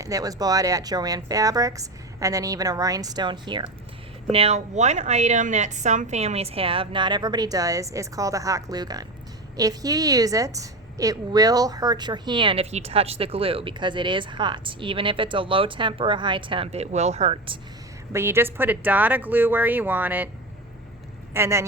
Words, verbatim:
that was bought at Joann Fabrics, and then even a rhinestone here. Now, one item that some families have, not everybody does, is called a hot glue gun. If you use it, it will hurt your hand if you touch the glue because it is hot. Even if it's a low temp or a high temp, it will hurt. But you just put a dot of glue where you want it, and then